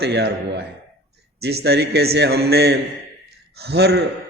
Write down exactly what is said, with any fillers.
तैयार हुआ है। जिस तरीके से हमने हर